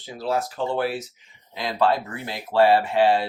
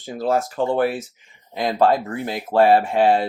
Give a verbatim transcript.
in the last colorways, and Vibe Remake Lab has